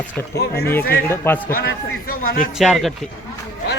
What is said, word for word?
पाच कट्टे आणि एक इकडं पाच कट्टे, एक चार कट्टे.